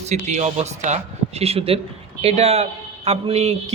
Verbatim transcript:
স্থিতি অবস্থা শিশুদের, এটা আপনি